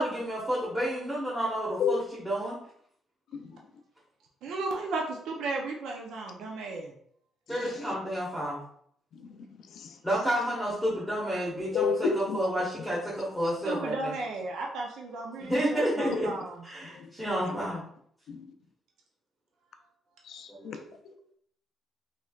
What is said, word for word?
Give me a fuck, baby. No, no, no, no. The fuck she doing? No, he got the stupid ass replays on, dumb ass. Just calm down, fam. Don't call her no stupid dumb ass, bitch. I'm gonna take her for while she can't take her for herself. Stupid dumb ass. I thought she was on real. She on fire.